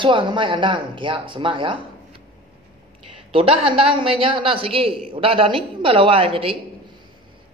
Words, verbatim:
Suang mai andang kia semak ya. Toda andang mainnya andang sigi. Udah ada nih balawai jadi.